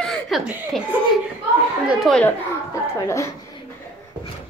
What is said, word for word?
I'm pissed. In the toilet. The toilet.